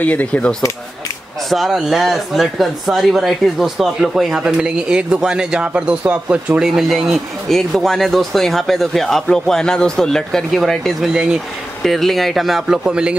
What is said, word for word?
ये देखिए दोस्तों, सारा लेस लटकन सारी वैरायटीज दोस्तों आप लोग को यहाँ पे मिलेंगी। एक दुकान है जहाँ पर दोस्तों आपको चूड़ी मिल जाएंगी, एक दुकान है दोस्तों यहाँ पे देखिए आप लोग को है ना दोस्तों लटकन की वैरायटीज मिल जाएंगी, टेरलिंग आइटम है आप लोग को मिलेंगी।